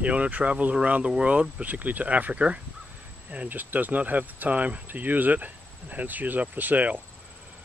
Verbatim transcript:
Iona travels around the world, particularly to Africa, and just does not have the time to use it, and hence she is up for sale.